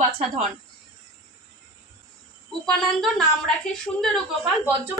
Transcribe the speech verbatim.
বাছা ধন। উপানন্দ নাম রাখে সুন্দর ও গোপাল, বজ্র